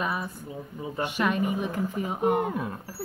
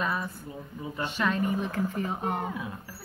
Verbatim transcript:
Shiny look and feel. Oh. Yeah.